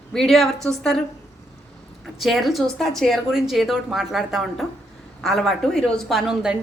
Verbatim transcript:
Video ఎవరు చూస్తారు? చీరలు చూస్తే ఆ చీర గురించి ఏదో ఒకటి మాట్లాడుతూ ఉంటాం అలవాటు. ఈరోజు పని ఉందండి.